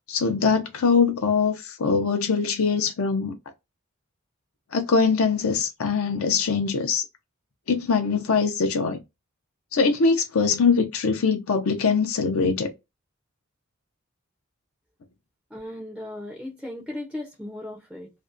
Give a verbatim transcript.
So that crowd of uh, virtual cheers from acquaintances and strangers, it magnifies the joy. So it makes personal victory feel public and celebrated. And uh, it encourages more of it.